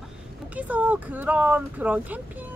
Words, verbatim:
여기서 그런 그런 캠핑